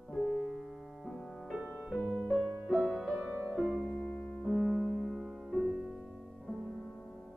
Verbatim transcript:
(no speech)